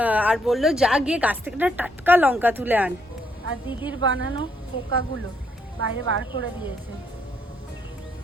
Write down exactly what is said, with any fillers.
আর বললো যা গিয়ে গাছ থেকে না টাটকা লঙ্কা তুলে আন। আর দিদির বানানো পোকাগুলো বাইরে বার করে দিয়েছে।